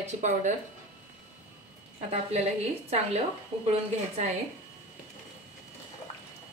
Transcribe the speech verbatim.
वेलची पावडर। आता आपल्याला ही चांगलं उकळून घ्यायचं आहे।